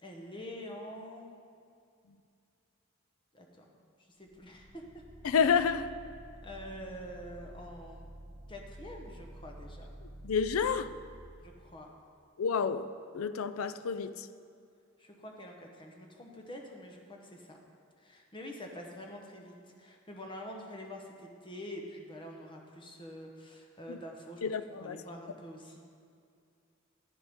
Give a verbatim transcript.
Elle est en... Attends, je sais plus. Euh, en quatrième, je crois déjà. Déjà? Je crois. Waouh, le temps passe trop vite. Je crois qu'elle est en quatrième. Je me trompe peut-être, mais je crois que c'est ça. Mais oui, ça passe vraiment très vite. Mais bon, normalement, tu peux aller voir cet été. Et puis bah, là, on aura plus euh, euh, d'infos. Je Et pense qu'on va aller voir un d'informations. peu aussi.